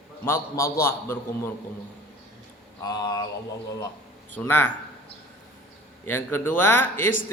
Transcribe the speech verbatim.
madmadah berkumur-kumur. Allah Allah. Sunnah. Yang kedua isti